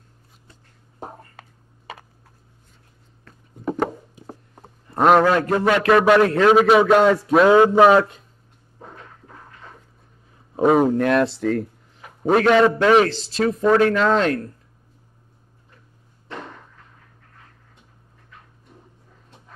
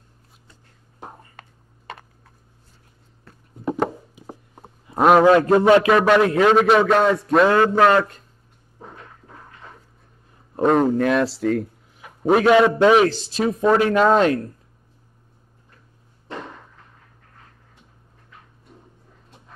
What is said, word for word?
All right, good luck, everybody. Here we go, guys. Good luck. Oh, nasty. We got a base, two forty-nine.